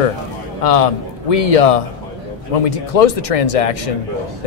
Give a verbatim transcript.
Um, we, uh, when we closed the transaction,